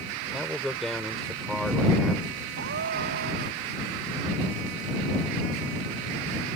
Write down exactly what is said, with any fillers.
Now we'll go down into the car land.